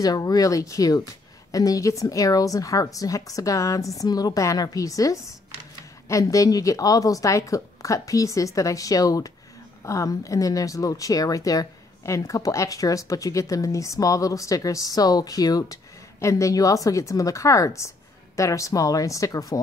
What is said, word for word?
These are really cute. And then you get some arrows and hearts and hexagons and some little banner pieces. And then you get all those die cut pieces that I showed. Um, and then there's a little chair right there and a couple extras, but you get them in these small little stickers. So cute. And then you also get some of the cards that are smaller in sticker form.